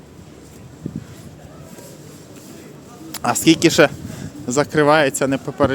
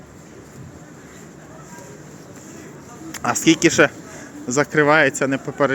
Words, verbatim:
А скільки ще закривається, не попереджає?